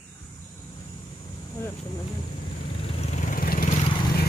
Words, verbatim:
Wala pa naman.